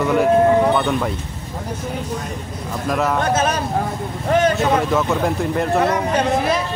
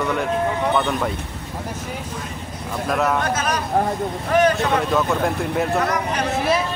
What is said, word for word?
বাদন ভাই, আপনারা সকলে দোয়া করবেন তুহিন ভাইয়ের জন্য।